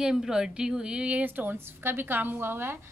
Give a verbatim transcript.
embroidery हुई हुई है, स्टोन्स का भी काम हुआ हुआ है